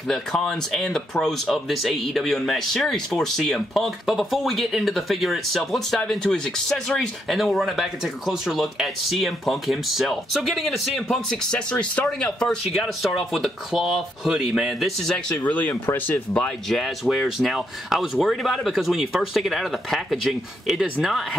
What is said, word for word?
the cons and the pros of this A E W Unmatched Series for C M Punk. But before we get into the figure itself, let's dive into his accessories, and then we'll run it back and take a closer look at C M Punk himself. So getting into C M Punk's accessories, starting out first, you got to start off with the cloth hoodie, man. This is actually really impressive by Jazwares. Now, I was worried about it because when you first take it out of the packaging, it does not